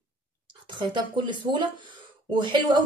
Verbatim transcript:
هتخيطها بكل سهوله وحلو قوي